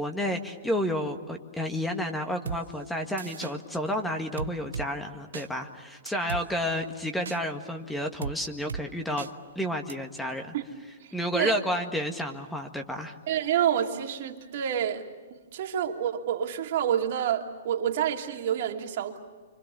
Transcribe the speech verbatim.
国内又有呃爷爷奶奶、外公外婆在，这样你走走到哪里都会有家人了，对吧？虽然要跟几个家人分别的同时，你又可以遇到另外几个家人。你如果乐观一点想的话，对吧？因为因为我其实对，就是我我我说实话，我觉得我我家里是有养一只小狗。